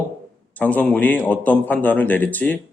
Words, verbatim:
장성군이 어떤 판단을 내릴지